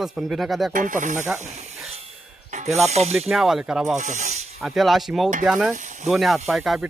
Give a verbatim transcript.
पण बी नका द्या कोण पण नका, त्याला पब्लिकने हवाले करा भावचं आणि त्याला अशी मौत द्यानं दोन्ही हात पाय कापी